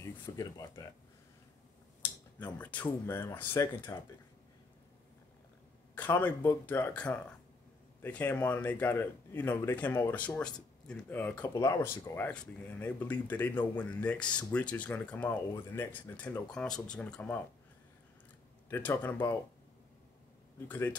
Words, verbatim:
You can forget about that. Number two, man, my second topic. comic book dot com. They came on and they got a, you know, they came out with a source a couple hours ago, actually, and they believe that they know when the next Switch is going to come out or the next Nintendo console is going to come out. They're talking about, because they